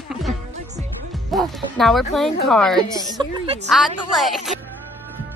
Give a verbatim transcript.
Now we're playing cards at the lake.